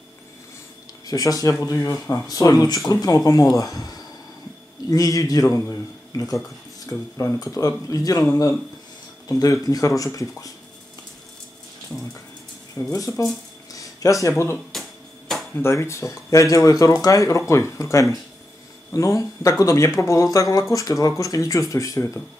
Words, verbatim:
Все, сейчас я буду ее... А, соль лучше крупного помола. Не йодированную. Или как сказать правильно. Йодированная, она потом дает нехороший привкус. Так. Все, высыпал. Сейчас я буду давить сок. Я делаю это рукой, рукой, руками. Ну, так удобно. Я пробовал так лакушки, лакушка не чувствует все это.